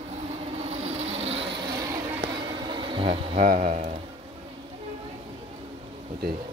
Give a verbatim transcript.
Ha ha. Putih.